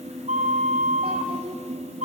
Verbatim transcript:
(no speech)